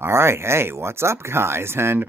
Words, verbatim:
Alright, hey, what's up guys, and